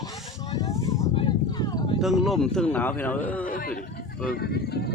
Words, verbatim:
ทั้งลมทั้งหนาวพี่น้องเอ้ยเบิ่ง